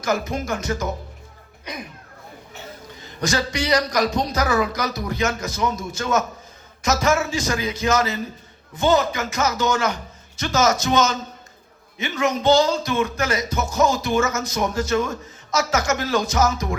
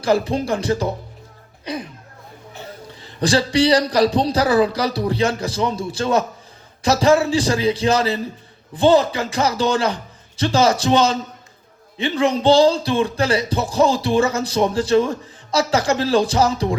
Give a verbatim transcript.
kalphung kan se to Z P M kalphung thar ron kal tur hian ka som du chewa thathar ni sari khianin vote kan thak dona chuta chuan in rong bol tur tele thok ho tur kan som de chu atta kabin lo chang tur